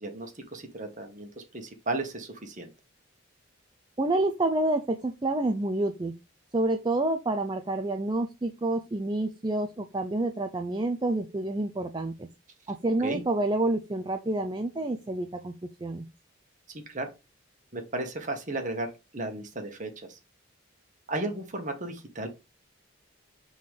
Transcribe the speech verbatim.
Diagnósticos y tratamientos principales es suficiente. Una lista breve de fechas claves es muy útil, sobre todo para marcar diagnósticos, inicios o cambios de tratamientos y estudios importantes. Así el Ok, médico ve la evolución rápidamente y se evita confusiones. sí, claro. Me parece fácil agregar la lista de fechas. ¿Hay algún formato digital?